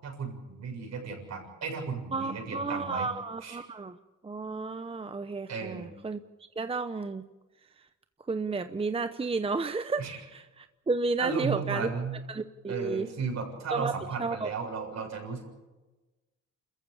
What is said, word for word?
ถ้าคุณหุ่นไม่ดีก็เตรียมตังค์เอ้ยถ้าคุณหุ่นอ๋อดีก็เตรียมตังค์ไว้อ๋อโอเคเค่ะคอนนี้ก็ต้องคุณแบบมีหน้าที่เนาะคุณมีหน้าที่อารมณ์ของการที่ประมาณนั้นคุณเป็นคนดีเออคือแบบถ้าเราต้องรับผิดชอสัมผัสมันบแล้วเราเราจะรู้